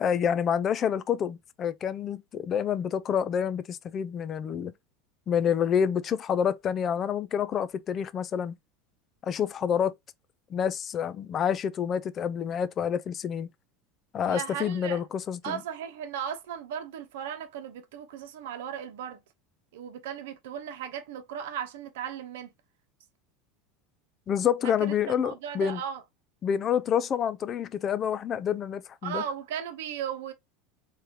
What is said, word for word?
آه، يعني ما عندهاش الا الكتب، فكانت دايما بتقرا، دايما بتستفيد من ال... من الغير، بتشوف حضارات تانية. يعني انا ممكن اقرا في التاريخ مثلا، اشوف حضارات ناس عاشت وماتت قبل مئات والاف السنين، آه، يا استفيد من هل القصص اه دي. صحيح ان اصلا برضو الفراعنة كانوا بيكتبوا قصصهم على ورق البرد، وكانوا بيكتبوا لنا حاجات نقرأها عشان نتعلم منها. بالظبط، كانوا فاكر انت بينقلوا الموضوع ده؟ بين... اه. بينقلوا تراثهم عن طريق الكتابة، واحنا قدرنا نفهم ده. اه وكانوا بي